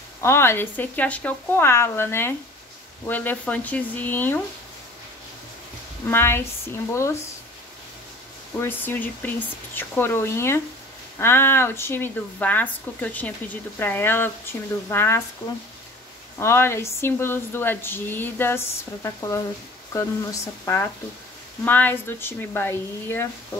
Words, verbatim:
Olha, esse aqui eu acho que é o koala, né? O elefantezinho. Mais símbolos. Ursinho de príncipe de coroinha. Ah, o time do Vasco, que eu tinha pedido pra ela. O time do Vasco. Olha, os símbolos do Adidas. Pra tá colocando no sapato. Mais do time Bahia.